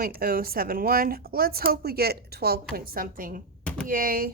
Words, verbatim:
point zero seven one. Let's hope we get twelve point something. Yay.